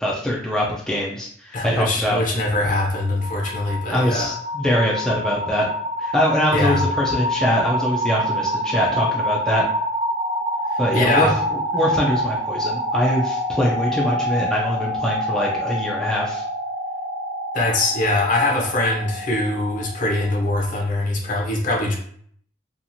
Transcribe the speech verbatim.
a third drop of games. I talked which, about which never happened, unfortunately. But I was yeah. very upset about that. I, and I was yeah. always the person in chat. I was always the optimist in chat talking about that. But yeah, yeah. War, War Thunder is my poison. I have played way too much of it, and I've only been playing for like a year and a half. That's yeah. I have a friend who is pretty into War Thunder, and he's probably he's probably